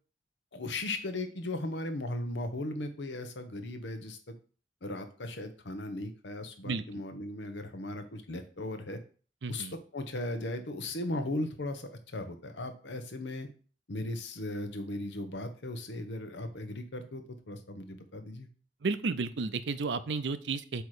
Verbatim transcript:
कोशिश करें कि जो हमारे माहौल माहौल में कोई ऐसा गरीब है जिस तक रात का शायद खाना नहीं खाया, सुबह के बिल्कुल। मॉर्निंग में अगर हमारा कुछ लेफ्ट ओवर है, हुँ, उस हुँ। तक पहुँचाया जाए तो उससे माहौल थोड़ा-सा अच्छा होता है। आप ऐसे में मेरी इस जो मेरी जो बात है उससे अगर आप एग्री करते हो तो थोड़ा-सा मुझे बता दीजिए? बिल्कुल, बिल्कुल। देखिए, जो आपने जो चीज़ कही